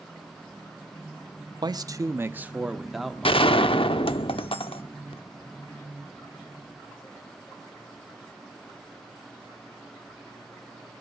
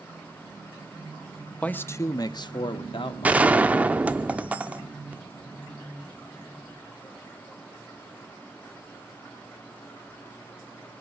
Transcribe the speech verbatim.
Twice two makes four without multiplying.